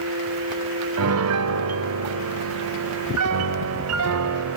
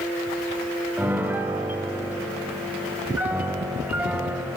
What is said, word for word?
(no speech)